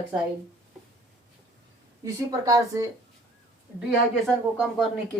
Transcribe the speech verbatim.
Oxide. इसी प्रकार से डिहाइड्रेशन को कम करने के